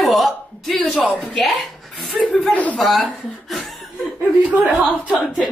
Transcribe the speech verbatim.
What? Do the job, yeah? Flipping pen of her. Have you got it half tucked in?